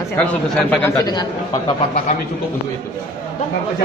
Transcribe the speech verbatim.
Kan sudah saya sampaikan tadi, fakta-fakta kami cukup untuk itu.